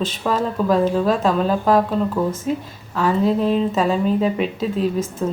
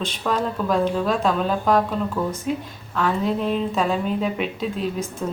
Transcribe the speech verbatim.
పుష్పాలకు బదులుగా తమలపాకును కోసి ఆంజనేయుని తల మీద పెట్టి దీవిస్తుంది.